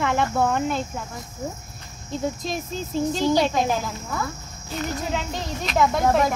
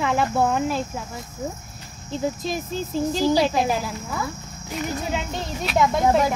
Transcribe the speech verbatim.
చాలా బాగున్నాయి ఫ్లవర్స్. ఇది వచ్చేసి సింగిల్ పెటల్ అన్నమాట. ఇది చూడండి, ఇది డబుల్ పెటల్.